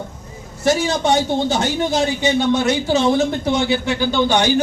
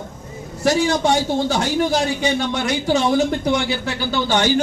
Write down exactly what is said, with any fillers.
ಸರಿಯಪ್ಪ, ಆಯ್ತು. ಒಂದು ಹೈನುಗಾರಿಕೆ, ನಮ್ಮ ರೈತರು ಅವಲಂಬಿತವಾಗಿರ್ತಕ್ಕಂಥ ಒಂದು ಹೈನು